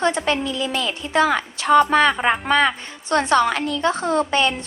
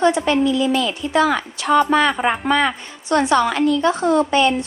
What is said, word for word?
คือจะเป็นมิลลิเมตรที่เติ้งอ่ะชอบมากรักมากส่วนสองอันนี้ก็คือเป็น